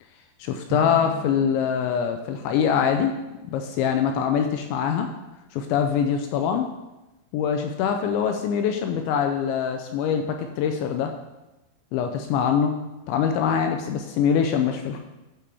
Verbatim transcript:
شفتها في في الحقيقه عادي، بس يعني ما تعاملتش معاها. شفتها في فيديوز طبعا، وشفتها في اللي هو السيميوليشن بتاع اسمه ايه الباكيت تريسر ده، لو تسمع عنه. اتعاملت معاها يعني، بس بس سيميوليشن مش في